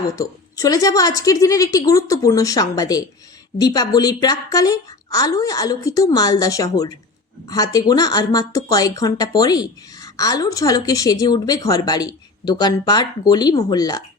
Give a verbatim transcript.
স্বাগত। চলে যাব আজকের দিনের একটি গুরুত্বপূর্ণ সংবাদে। দীপাবলির প্রাককালে আলোয় আলোকিত মালদা শহর। হাতে গোনা আর মাত্র কয়েক ঘন্টা পরেই আলোর ঝলকে সেজে উঠবে ঘরবাড়ি, দোকানপাট, গলি মহল্লা।